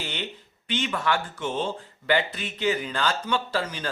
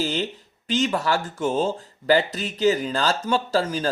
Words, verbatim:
P भाग को battery के ऋणात्मक टर्मिनल